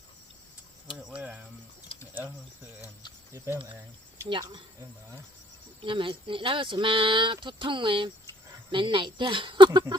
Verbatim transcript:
với là ở đi bên này dạ em bảo nhưng mà đó là sự mà thốt thông em mẹ này thế